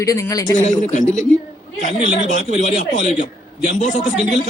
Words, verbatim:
Video നിങ്ങൾ കണ്ടില്ലെങ്കിൽ കണ്ടില്ലെങ്കിൽ ബാക്കി പരിപാടി അപ്പോൾ ആലോചിക്കാം. Jumbo circus